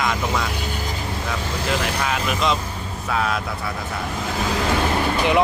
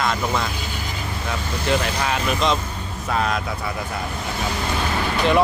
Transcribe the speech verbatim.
สาดลงมาครับมันเจอสายพานมันก็สาดสาดสาดสาดนะครับ